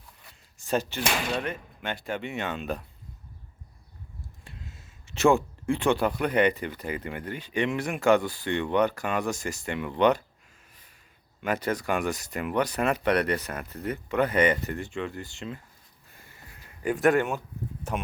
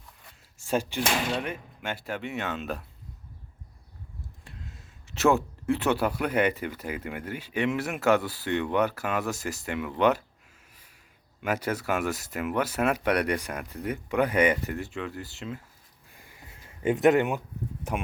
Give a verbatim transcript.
səkkiz nömrəli məktəbin yanında. Çox üç otaqlı həyət evi təqdim edirik. Evimizin qazı suyu var, kanalizasiya sistemi var. Mərkəzi kanalizasiya sistemi var. Sənəd bələdiyyə sənədidir. Bura həyətidir gördüyünüz kimi. Evdə remont tamam.